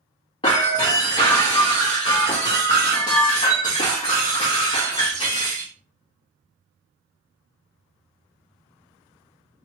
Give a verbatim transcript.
(no speech)